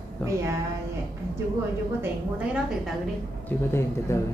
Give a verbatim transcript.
Bây giờ chú, chú có tiền mua tới đó từ từ đi. Chú có tiền từ từ.